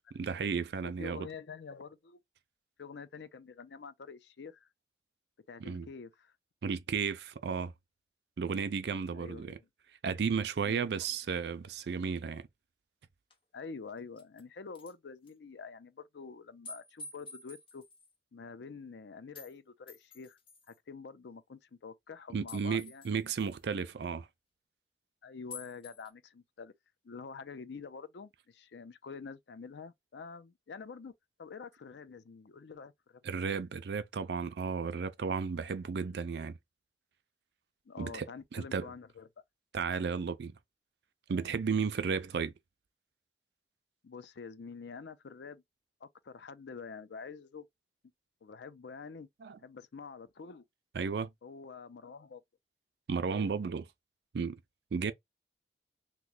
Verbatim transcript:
ده حقيقي فعلا في هي أغ- أغنية تانية برضو، في أغنية تانية كان بيغنيها مع طارق الشيخ، بتاعت مم. الكيف. الكيف، اه. الأغنية دي جامدة برضو أيوة. يعني. قديمة شوية دي برضو. بس بس جميلة يعني. أيوة أيوة، يعني حلوة برضو يا زميلي، يعني برضو لما تشوف برضو دويتو ما بين أمير عيد وطارق الشيخ، حاجتين برضو ما كنتش متوقعهم مع م- بعض م- يعني. ميكس مختلف، اه. أيوة يا جدع، ميكس مختلف، اللي هو حاجة جديدة برضو، مش مش كل الناس بتعملها، ف يعني برضو. طب إيه رأيك في الراب يا زميلي؟ قول لي رأيك في الراب كده. الراب الراب طبعا، اه الراب طبعا بحبه جدا يعني. اه، بتح... تعال نتكلم شوية انت، عن الراب بقى. تعالى يلا بينا. بتحب مين في الراب طيب؟ بص يا زميلي، انا في الراب اكتر حد ب- يعني بعزه وبحبه، يعني بحب اسمعه على طول، ايوه. هو مروان بابلو. مروان بابلو. مم.